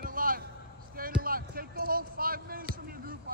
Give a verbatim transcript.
Alive. Staying alive. Take the whole five minutes from your group.